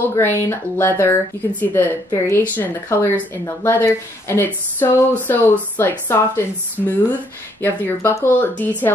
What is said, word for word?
full grain leather. You can see the variation in the colors in the leather, and it's so, so like soft and smooth. You have your buckle detail